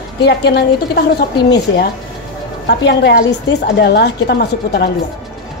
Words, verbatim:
Keyakinan itu kita harus optimis ya. Tapi yang realistis adalah kita masuk putaran dua.